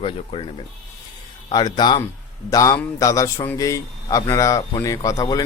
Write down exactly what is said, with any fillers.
যোগাযোগ করে নেবেন। আর দাম দাম দাদার সঙ্গেই আপনারা ফোনে কথা বলে